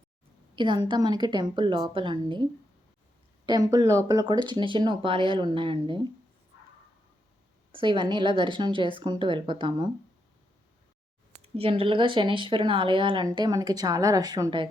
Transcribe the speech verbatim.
ఇదంతా మనకి temple లోపలండి. Temple లోపల కూడా చిన్న చిన్న ఉపాలయాలు ఉన్నాయండి. సో ఇవన్నీ ఇలా దర్శనం చేసుకుంటూ వెళ్ళిపోతాము. జనరల్గా శనీశ్వరుని ఆలయాలంటే మనకి చాలా రష్ ఉంటాయి